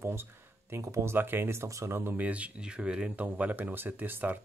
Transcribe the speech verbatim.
cupons. Tem cupons lá que ainda estão funcionando no mês de fevereiro, então vale a pena você testar